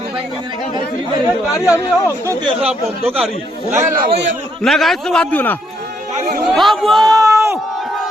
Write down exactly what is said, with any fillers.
गाड़ी আমি তো কেরা বন্ধ গাড়ি না গাড়ি তো বাদ দিও না বাবু